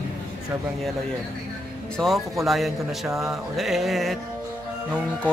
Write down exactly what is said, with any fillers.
Sobrang yellow yellow. So, kukulayan ko na siya ulit. Nung